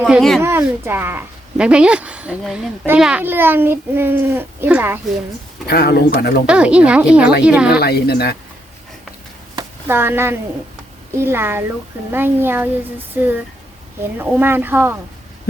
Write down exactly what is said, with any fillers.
เงินจ้ะอยากได้เงินแต่ในเรื่องนิดนึงอีหลาเห็นข้าเอาลงก่อนเอาลงเอออีหยังอีหยังอีหลาอะไรนั่นนะตอนนั้นอีหลาลุกขึ้นมาเงียวอยู่ซื่อเห็นอุมานทอง